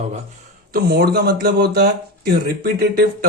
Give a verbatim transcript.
होगा। तो मोड का मतलब होता है कि रिपीटेटिव